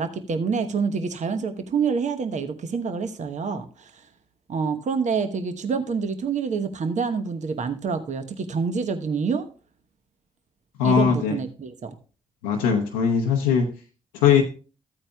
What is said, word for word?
알았기 때문에 저는 되게 자연스럽게 통일을 해야 된다 이렇게 생각을 했어요. 어, 그런데 되게 주변 분들이 통일에 대해서 반대하는 분들이 많더라고요. 특히 경제적인 이유? 이런 아, 네. 부분에 대해서. 맞아요. 저희 사실, 저희